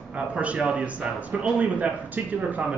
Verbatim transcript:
uh, partiality of silence, but only with that particular combination.